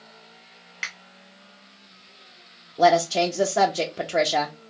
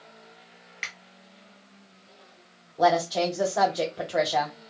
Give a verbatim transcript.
Let us change the subject, Patricia.